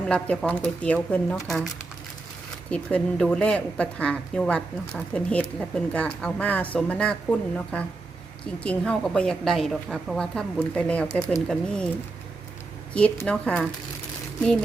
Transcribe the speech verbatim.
สำหรับเจ้าของก๋วยเตี๋ยวเพิ่นเนาะค่ะที่เพิ่นดูแลอุปถากอยู่วัดเนาะค่ะเพิ่นเฮ็ดและเพิ่นก็เอามาสมนาคุณเนาะค่ะจริงๆเฮาก็บ่อยากได้ดอกค่ะเพราะว่าทำบุญไปแล้วแต่เพิ่นก็มีจิตเนาะค่ะมี